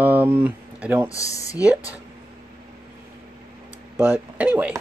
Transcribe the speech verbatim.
Um, I don't see it. But anyway.